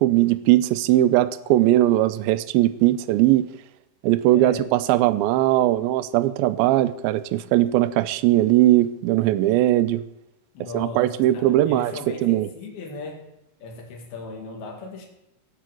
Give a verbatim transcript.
comi de pizza, assim, o gato comendo os restinhos de pizza ali, aí depois o gato já passava mal, nossa, dava um trabalho, cara, tinha que ficar limpando a caixinha ali, dando remédio, essa é uma parte Nossa, meio cara, eles são problemática bem também. sensíveis, né? Essa questão aí, não dá pra deixar.